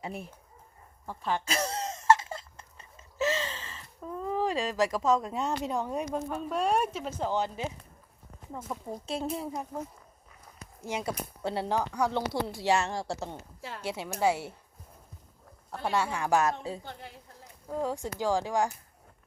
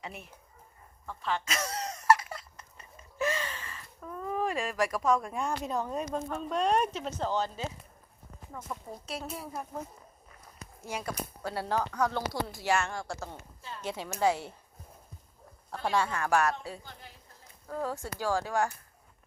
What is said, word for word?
อันนี้มักผักโอ้ยเดี๋ยวใบกระเพรากับง่าพี่น้องเอ้ยเบิ้งเบิ้งเบิ้งจะเป็นสะอ่อนเด้น้องเขาปลูกเก่งแห้งคักเบิ้งยังกับวันนั้นเนาะเขาลงทุนทุกอย่างเราก็ต้องเก็บให้มันได้เอาขนาดหาบาทเออเออสุดยอดด้วยว่ะ